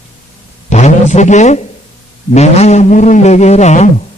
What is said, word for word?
반석에 맹아의 물을 내게 해라.